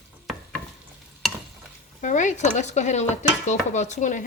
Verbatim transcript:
All right, so let's go ahead and let this go for about two and a half